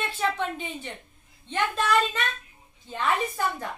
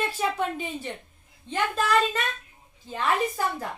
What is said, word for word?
पेक्षा पण डेंजर. एकदा आली ना की आलीच समजा.